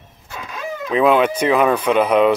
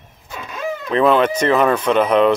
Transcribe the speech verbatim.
We went with two hundred foot of hose.